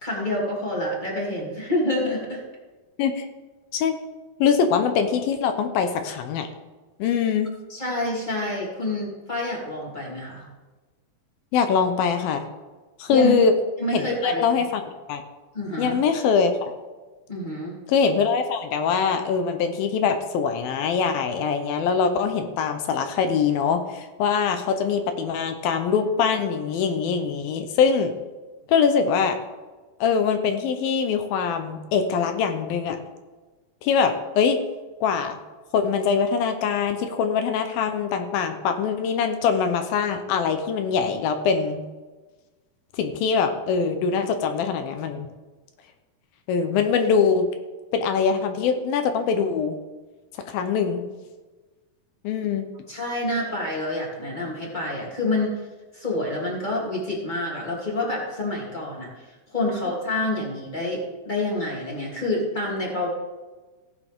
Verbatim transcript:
ครั้งเดียวก็พอแล้วได้ไปเห็น ใช่ รู้สึกว่ามันเป็นที่ที่เราต้องไปสักครั้งอะอืม ใช่ใช่คุณฝ้ายอยากลองไปไหมคะอยากลองไปค่ะ คือยังยังไม่เห็นเคยไปเพื่อนเล่าให้ฟังเหมือนกันอือฮะยังไม่เคยค่ะ อือฮึคือเห็นเพื่อนเล่าให้ฟังเหมือนกันว่าเออมันเป็นที่ที่แบบสวยนะใหญ่อะไรเงี้ยแล้วเราก็เห็นตามสารคดีเนาะว่าเขาจะมีประติมากรรมรูปปั้นอย่างนี้อย่างนี้อย่างนี้ซึ่งก็รู้สึกว่าเออมันเป็นที่ที่มีความเอกลักษณ์อย่างหนึ่งอะที่แบบเอ้ยกว่าคนมันจะวิวัฒนาการคิดค้นวัฒนธรรมต่างๆปรับนู่นนี่นั่นจนมันมาสร้างอะไรที่มันใหญ่แล้วเป็นสิ่งที่แบบเออดูน่าจดจำได้ขนาดเนี้ยมัน เออมันมันดูเป็นอารยธรรมที่น่าจะต้องไปดูสักครั้งหนึ่งอืมใช่น่าไปเราอยากแนะนำให้ไปอ่ะคือมันสวยแล้วมันก็วิจิตรมากอ่ะเราคิดว่าแบบสมัยก่อนอ่ะคนเขาสร้างอย่างนี้ได้ได้ยังไงอะไรเงี้ยคือตามในประ